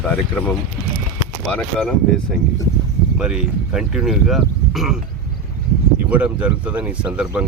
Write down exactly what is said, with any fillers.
కార్యక్రమం వానకాలం వేసంగి మరి కంటిన్యూగా ఇవ్వడం జరుగుతుందని ఈ సందర్భంగా